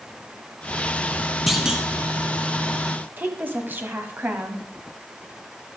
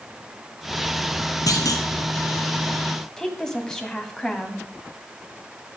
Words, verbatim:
Take this extra half crown.